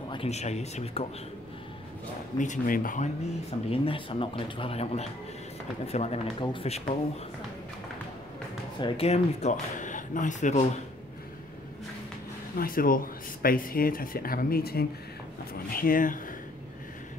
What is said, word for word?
What I can show you, so we've got a meeting room behind me, somebody in there, so I'm not going to dwell, I don't want to make them feel like they're in a goldfish bowl. So again, we've got a nice little, nice little space here to sit and have a meeting. That's one here.